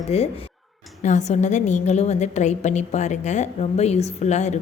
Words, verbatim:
அது நான் சொன்னதை நீங்களும் வந்து ட்ரை பண்ணி பாருங்கள், ரொம்ப யூஸ்ஃபுல்லாக இருக்கும்.